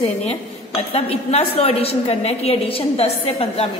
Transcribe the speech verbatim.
देने हैं, मतलब इतना स्लो एडिशन करना है कि एडिशन दस से पंद्रह मिनट